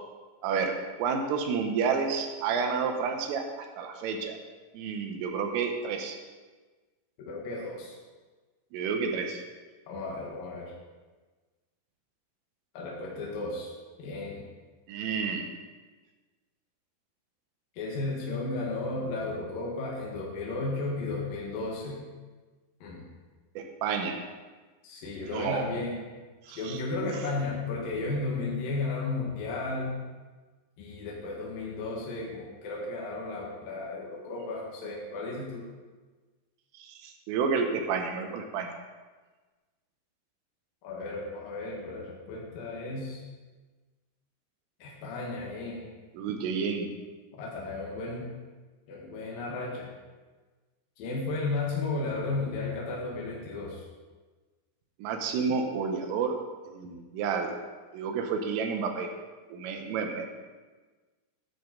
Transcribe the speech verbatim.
A ver, ¿cuántos mundiales ha ganado Francia hasta la fecha? Mm, yo creo que tres. Yo creo que dos. Yo digo que tres. Vamos a ver, vamos a ver. La respuesta es dos. Bien. Mm. ¿Qué selección ganó la Eurocopa en dos mil ocho y dos mil doce? Mm. España. Sí, yo creo que No. también. Yo, yo creo que España, porque ellos en dos mil diez ganaron el Mundial y después dos mil doce como- creo que ganaron la, la Eurocopa, no sé. ¿Cuál dices tú? Yo digo que el de España, me voy por España. A ver, vamos a ver, la respuesta es España, bien. Uy, qué bien. Hasta en buen, en buena racha. ¿Quién fue el máximo goleador del Mundial Qatar dos mil veintidós? Máximo goleador del mundial. Yo digo que fue Kylian Mbappé. Un mes, bueno,